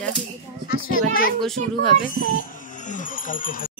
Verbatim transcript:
এবার যজ্ঞ শুরু হবে।